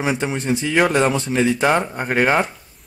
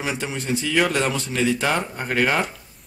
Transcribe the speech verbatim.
Realmente muy sencillo, le damos en editar, agregar